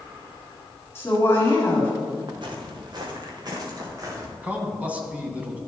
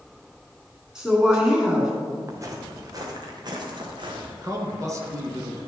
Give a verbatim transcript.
So I have. Come must be little